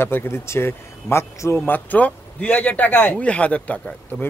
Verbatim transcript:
আপনাকে দিচ্ছে মাত্র মাত্র দুই হাজার টাকায় দুই হাজার টাকায়। তবে